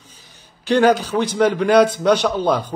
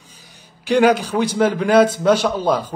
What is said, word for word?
كاين هاد الخويتمه البنات ما شاء الله.